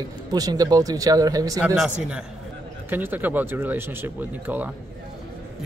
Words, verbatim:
pushing the ball to each other. Have you seen I've this? I've not seen that. Can you talk about your relationship with Nikola?